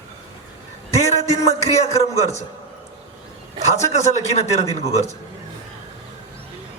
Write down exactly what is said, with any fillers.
तेरह दिन में क्रियाक्रम गर्छ। थाहा छ कसैलाई किन तेरह दिनको गर्छ?